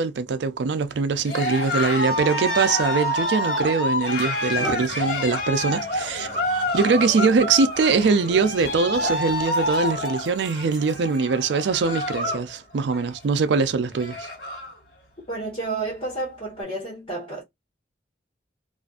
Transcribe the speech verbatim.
el Pentateuco, ¿no? Los primeros cinco libros de la Biblia. Pero ¿qué pasa? A ver, yo ya no creo en el Dios de la religión de las personas. Yo creo que si Dios existe, es el Dios de todos, es el Dios de todas las religiones, es el Dios del universo. Esas son mis creencias, más o menos. No sé cuáles son las tuyas. Bueno, yo he pasado por varias etapas